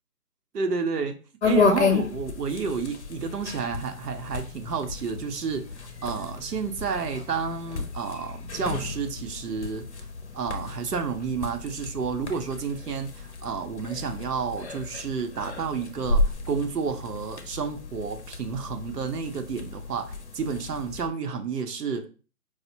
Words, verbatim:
对对对，哎，然后我 OK，OK，我我也有一一个东西还还还还挺好奇的，就是呃，现在当呃教师其实呃还算容易吗？就是说，如果说今天呃我们想要就是达到一个工作和生活平衡的那个点的话，基本上教育行业是